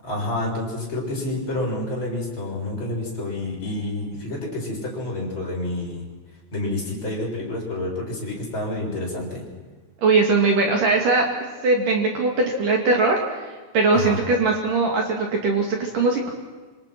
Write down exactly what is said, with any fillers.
Ajá, entonces creo que sí, pero nunca la he visto, nunca la he visto. Y, y fíjate que sí está como dentro de mi, de mi listita ahí de películas por ver porque sí vi que estaba muy interesante. Uy, eso es muy bueno. O sea, esa se vende como película de terror, pero siento que es Ajá. más como hacer lo que te gusta, que es como psicológico.